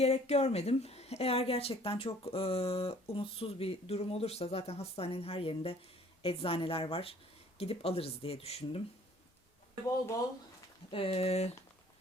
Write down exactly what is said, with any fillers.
gerek görmedim. Eğer gerçekten çok e, umutsuz bir durum olursa zaten hastanenin her yerinde eczaneler var. Gidip alırız diye düşündüm. Bol bol e,